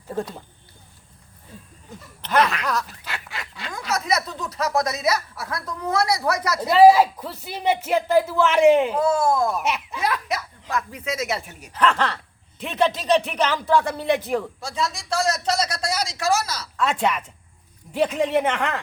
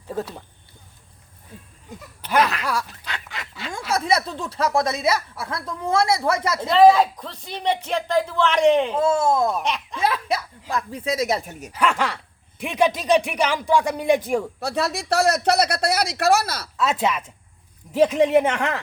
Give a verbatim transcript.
एगो तुमा हां हां मुंह कथिला तू झूठा कदली रे अखन तो मुंह ने धोइ छा रे खुशी में चेतै दुआरे ओ बात बिसेरे गेल छलिए हां हां ठीक है ठीक है ठीक है हम तोरा से मिले छियो तो जल्दी चल चले के तैयारी करो ना अच्छा अच्छा देख ले लिए ना हां